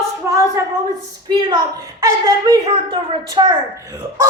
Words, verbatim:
Rollins and Roman speed him up, and then we heard the return.